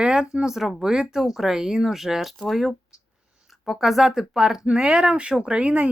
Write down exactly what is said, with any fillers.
конкретно зробити Україну жертвою, показати партнерам, що Україна